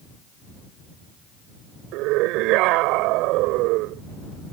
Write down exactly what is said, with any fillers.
(no speech)